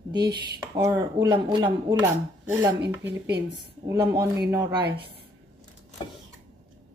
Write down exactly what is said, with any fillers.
dish or ulam, ulam, ulam, ulam in Philippines. Ulam only, no rice.